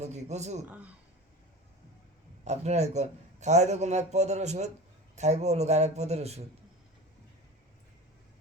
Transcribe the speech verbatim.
কি কচু আপনারা খাওয়াই দেখুন এক পদের ওষুধ খাইবো হলো আর এক পদের ওষুধ